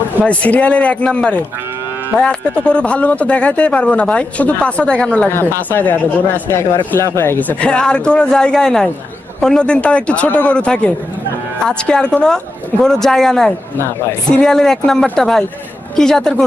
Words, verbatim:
ভাই সিরিয়ালের এক নম্বরে ভাই আজকে তো গরু ভালো মতো দেখাইতেই পারবো না ভাই, শুধু পাছা দেখানো লাগবে। পাছায় দেখাতে গরু আজকে একেবারে ফ্ল্যাপ হয়ে গেছে, আর কোনো জায়গায় নাই। অন্যদিন তাও একটু ছোট গরু থাকে, আজকে আর কোনো গরুর জায়গা নাই। না ভাই সিরিয়ালের এক নাম্বারটা ভাই কি জাতের গরু?